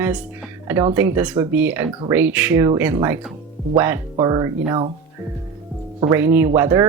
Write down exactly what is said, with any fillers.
I don't think this would be a great shoe in like wet or, you know, rainy weather.